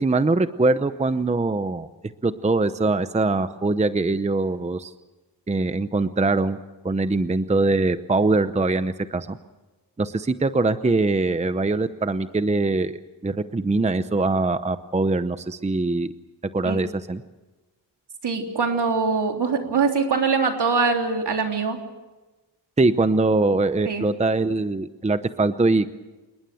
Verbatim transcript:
Si mal no recuerdo, cuando explotó esa, esa joya que ellos eh, encontraron con el invento de Powder todavía en ese caso. No sé si te acordás que eh, Violet para mí que le, le recrimina eso a, a Powder. No sé si te acordás de esa Eh, escena. sí, cuando vos, vos decís cuando le mató al, al amigo. Sí, cuando eh, explota Sí, el, el artefacto y